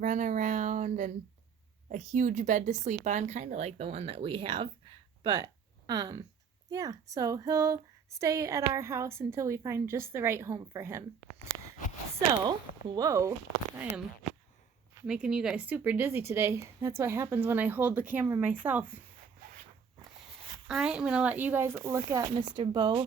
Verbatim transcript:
run around and a huge bed to sleep on, kind of like the one that we have. But um yeah, so he'll stay at our house until we find just the right home for him. So, whoa, I am making you guys super dizzy today. That's what happens when I hold the camera myself. I am going to let you guys look at Mister Bo